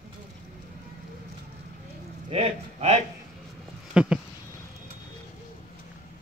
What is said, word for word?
ए भाग